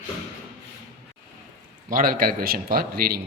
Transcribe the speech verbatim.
Model calculation for reading